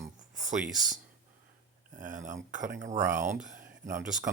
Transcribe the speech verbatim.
fleece, and I'm cutting around, and I'm just going